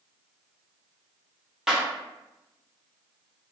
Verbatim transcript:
(no speech)